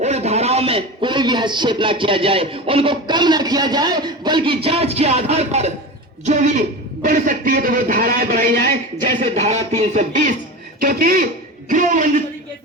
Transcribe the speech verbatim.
उन धाराओं में कोई भी हस्तक्षेप ना किया जाए, उनको कम ना किया जाए, बल्कि जांच के आधार पर जो भी बढ़ सकती है तो वो धाराएं बढ़ाई जाए, जैसे धारा तीन सौ बीस, क्योंकि गृहबंद